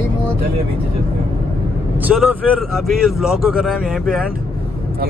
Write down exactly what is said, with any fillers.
चलिए नीचे चलते हैं। चलो फिर अभी इस व्लॉग को कर रहे हैं हम यहीं पे एंड।